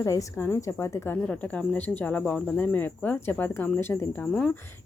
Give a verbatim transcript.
Rice కానీ చపాతీ కానీ రొట్టె కాంబినేషన్ చాలా బాగుంటుందని మేము ఎక్కువ చపాతీ కాంబినేషన్ తింటాము.